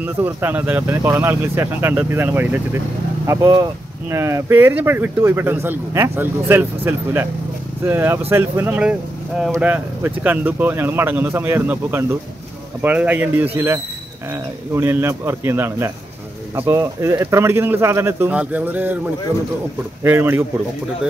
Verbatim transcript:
ഇന്ന് സുഹൃത്താണ് അദ്ദേഹത്തിന് കുറേ നാളുകൾക്ക് ശേഷം കണ്ടെത്തിയതാണ് വഴിയിൽ വെച്ചിട്ട്. അപ്പോൾ പേര് ഞാൻ വിട്ടുപോയി പെട്ടെന്ന്. സെൽഫ് സെൽഫ് അല്ലേ? അപ്പോൾ സെൽഫ് നമ്മൾ ഇവിടെ വെച്ച് കണ്ടു. ഇപ്പോൾ ഞങ്ങൾ മടങ്ങുന്ന സമയമായിരുന്നു അപ്പോൾ കണ്ടു. അപ്പോൾ ഐ എൻ ഡി യു സിയിലെ യൂണിയനിൽ വർക്ക് ചെയ്യുന്നതാണ് അല്ലേ? അപ്പോൾ എത്ര മണിക്ക് നിങ്ങൾ സാധാരണ എത്തും? ഏഴ് മണിക്ക് ഒപ്പിടും. ഏഴ് മണിക്ക് ഒപ്പിടും.